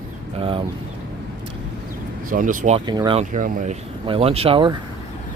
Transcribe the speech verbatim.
Um, so I'm just walking around here on my, my lunch hour.